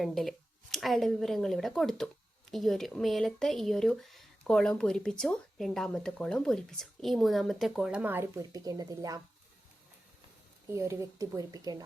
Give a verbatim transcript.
രണ്ടിൽ അയാളുടെ വിവരങ്ങൾ ഇവിടെ കൊടുത്തു. ഈ ഒരു മേലത്തെ ഈ ഒരു കോളം പൂരിപ്പിച്ചു, രണ്ടാമത്തെ കോളം പൂരിപ്പിച്ചു. ഈ മൂന്നാമത്തെ കോളം ആര് പൂരിപ്പിക്കേണ്ടതില്ല? ഈ ഒരു വ്യക്തി പൂരിപ്പിക്കേണ്ട.